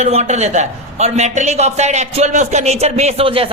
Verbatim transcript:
water देता है, और मेटेलिक ऑक्साइड एक्चुअल में उसका नेचर बेस हो जैसा